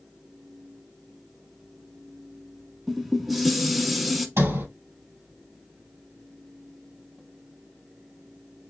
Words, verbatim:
(no speech)